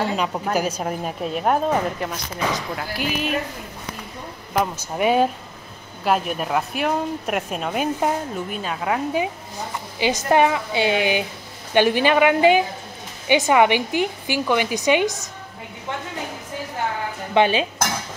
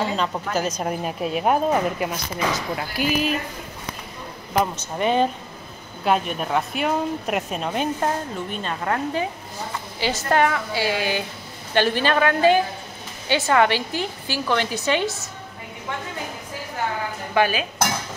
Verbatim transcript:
Una poquita de sardina que ha llegado, a ver qué más tenemos por aquí. Vamos a ver. Gallo de ración, trece noventa, lubina grande. Esta, eh, la lubina grande es a veinticinco, veintiséis. veinticuatro y veintiséis la grande. Vale.